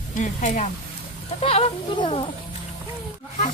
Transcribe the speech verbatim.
Ừ, hay làm.